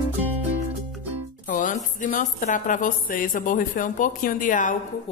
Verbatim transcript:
Ó, antes de mostrar pra vocês, eu borrifei um pouquinho de álcool